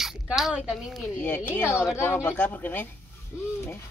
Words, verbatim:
pescado y también el, y el hígado, ¿verdad? Para acá porque ven. ¿Ven?